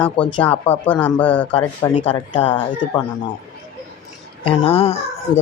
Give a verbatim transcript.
கொஞ்சம் அப்பப்போ நம்ம கரெக்ட் பண்ணி கரெக்டாக இது பண்ணணும். ஏன்னா இந்த